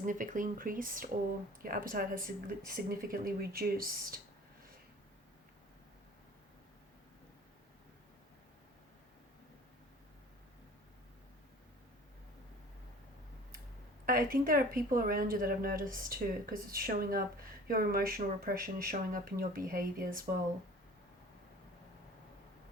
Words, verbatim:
significantly increased or your appetite has significantly reduced. I think there are people around you that have noticed too, because it's showing up, your emotional repression is showing up in your behavior as well.